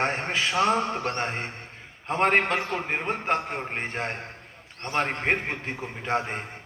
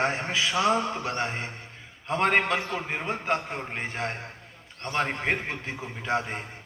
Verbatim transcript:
हमें शांत बनाए, हमारे मन को निर्मलता की ओर ले जाए, हमारी भेद बुद्धि को मिटा दे।